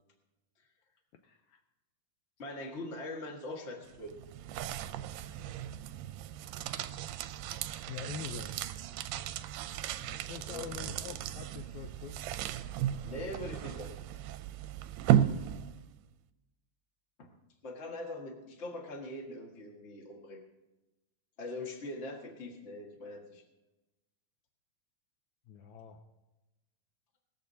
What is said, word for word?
Ich meine, einen guten Ironman ist auch schwer zu töten. Ja, irgendwie so. Das Ironman ist auch abgekürzt. Nee, würde ich nicht sagen. Man kann einfach mit, ich glaube, man kann jeden irgendwie, irgendwie umbringen. Also im Spiel, ne, effektiv, ne, ich meine jetzt nicht. Ja.